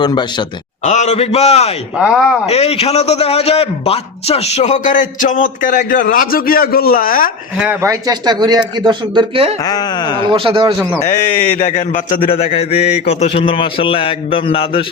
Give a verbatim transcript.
ভাইয়ের সাথে। আর রফিক ভাই এইখানে তো দেখা যায় বাচ্চা সহকারে চমৎকার একটা রাজকীয় গোল্লা। হ্যাঁ ভাই, চেষ্টা করি আর কি দর্শকদেরকে ভালোবাসা দেওয়ার জন্য। এই দেখেন বাচ্চা দুটা দেখাই দেই, কত সুন্দর মাশাআল্লাহ, একদম নাদুস